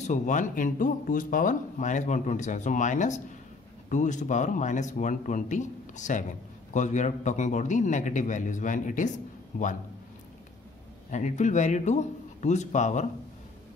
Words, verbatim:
So one into two is power minus one twenty-seven. So minus two is to power minus one twenty-seven, because we are talking about the negative values when it is one, and it will vary to two is power